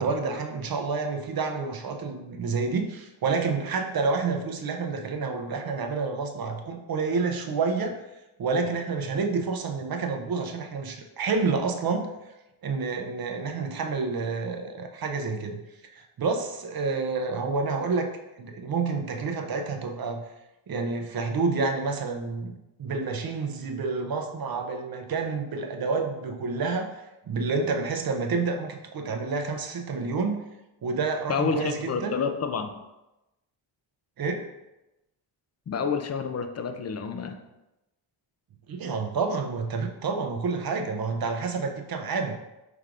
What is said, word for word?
متواجده الحين ان شاء الله يعني في دعم للمشروعات اللي زي دي، ولكن حتى لو احنا الفلوس اللي احنا مدخلينها واللي احنا نعملها للمصنع هتكون قليله شويه، ولكن احنا مش هندي فرصه ان المكنه تبوظ عشان احنا مش حمل اصلا ان ان احنا نتحمل حاجه زي كده. بلس هو انا هقول لك ممكن التكلفه بتاعتها تبقى يعني في حدود يعني مثلا بالماشينز بالمصنع بالمكان بالادوات بكلها باللي انت بنحس لما تبدا ممكن تكون تعمل لها خمسة ستة مليون، وده رقم بأول كويس شهر جدا. مرتبات طبعا، ايه بأول شهر مرتبات للعمال. طبعا طبعا مرتبات طبعا وكل حاجه، ما هو انت على حسب هتجيب كام عامل.